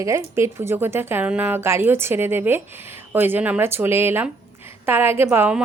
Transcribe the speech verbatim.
জায়গায় পেট পুজো করতে, কেননা গাড়িও ছেড়ে দেবে, ওই জন্য আমরা চলে এলাম। তার আগে বাবা মা